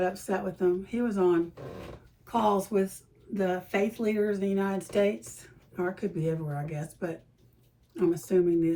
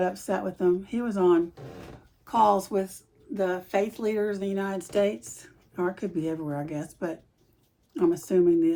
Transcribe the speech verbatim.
upset with him. He was on calls with the faith leaders in the United States, or it could be everywhere, I guess, but I'm assuming the